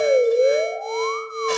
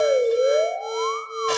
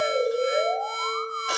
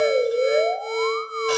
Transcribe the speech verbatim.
(no speech)